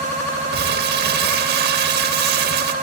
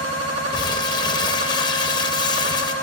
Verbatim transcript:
(no speech)